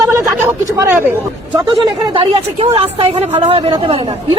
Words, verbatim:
বলে যাকে হোক কিছু করা হবে। যতজন এখানে দাঁড়িয়ে আছে কেউ রাস্তা এখানে ভালোভাবে বেরোতে পারে না।